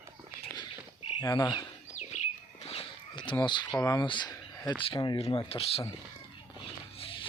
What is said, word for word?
Yana iltimos qilib qolamiz, hech kim yurmay tursin.